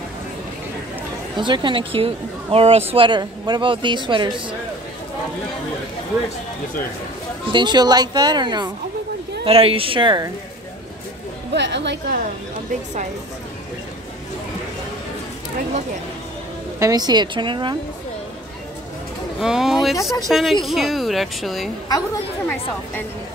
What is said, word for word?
Those are kind of cute. Or a sweater. What about these sweaters? Yes, sir. You think she'll like that or no? Oh my God, yes. But are you sure? But I like a, a big size. Like, look at it. Let me see it. Turn it around. Oh, like, it's kind of cute, cute actually. I would like it for myself and